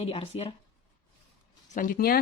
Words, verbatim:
diarsir. Selanjutnya